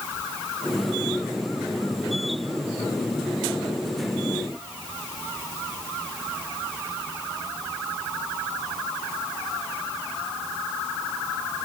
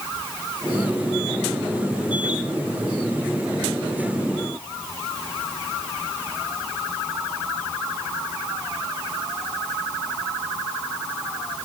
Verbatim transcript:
(no speech)